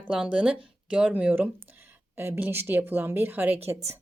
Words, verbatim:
kaynaklandığını görmüyorum. E, bilinçli yapılan bir hareket.